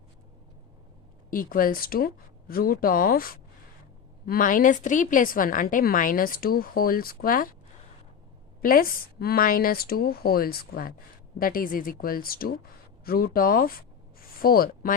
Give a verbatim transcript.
equals to root of minus three plus one అంటే minus two whole square plus minus two whole square that is is equals to root of four